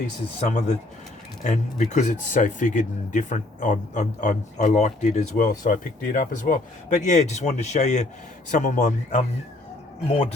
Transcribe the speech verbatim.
This is some of the, and because it's so figured and different, I'm, I'm, I'm, I liked it as well, so I picked it up as well. But yeah, just wanted to show you some of my um, more